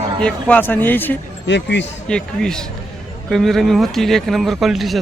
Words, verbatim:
एक पाच आणि यायचे एकवीस एकवीस कमी रमी होतील. एक नंबर क्वालिटीच्या